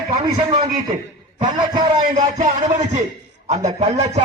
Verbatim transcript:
commission வாங்கிட்டு கள்ளச்சாராயம் காய்ச்ச அனுமதிச்சு அந்த கள்ளச்சாராயம்